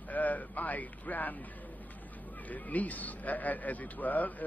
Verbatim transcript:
uh, my grand uh, niece, uh, as it were,